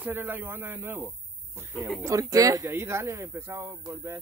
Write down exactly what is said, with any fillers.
hacer el ayuana de nuevo. ¿Por qué? ¿Por qué? Desde ahí dale, empezado a volver